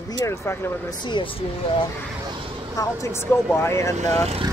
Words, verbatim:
We are in fact never going to see us during uh, how things go by, and uh,